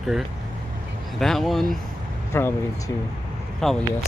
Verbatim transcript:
That one, probably two, probably yes.